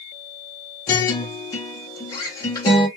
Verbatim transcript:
(no speech)